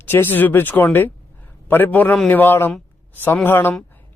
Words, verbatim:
చేసి చూపించుకోండి. పరిపూర్ణం నివారణం సంహరణం